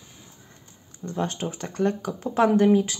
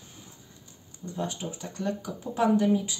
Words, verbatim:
zwłaszcza już tak lekko popandemicznie.